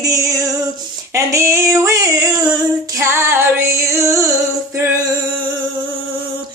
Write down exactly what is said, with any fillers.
you, and He will carry you through.